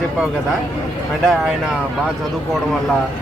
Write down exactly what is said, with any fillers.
చెప్పావు కదా, అంటే ఆయన బాగా చదువుకోవడం వల్ల